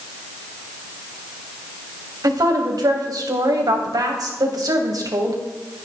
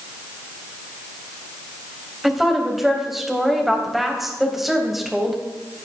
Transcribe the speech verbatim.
I thought of a dreadful story about the bats that the servants told.